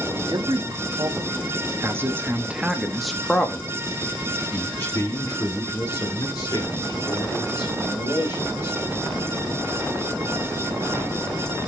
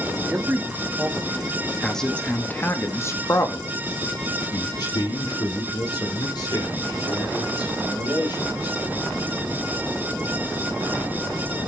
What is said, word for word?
Every problem has its antagonist product, each being true to a certain extent for certain relations.